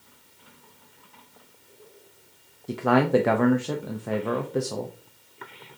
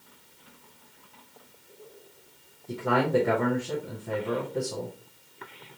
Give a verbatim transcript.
declined the governorship in favor of Bissell.